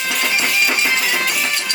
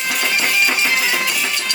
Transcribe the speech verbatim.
(no speech)